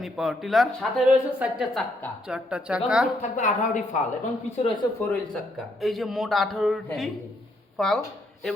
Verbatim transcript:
power tiller সাথে রয়েছে চারটা চাকা চারটা চাকা এবং থাকবে আঠারোটি ফাল এবং পিছে রয়েছে ফোর হুইল চাকা এই যে মোট আঠারোটি ফাল